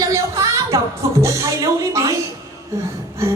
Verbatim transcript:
เร็วๆเข้ากับสุโขทัยเร็วรีบหนี